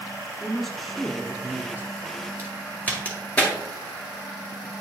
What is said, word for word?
We must share with me.